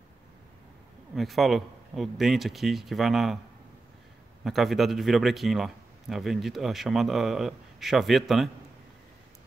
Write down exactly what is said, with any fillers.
Como é que fala? O dente aqui que vai na, na cavidade do virabrequim lá. A, bendita, a chamada a chaveta, né?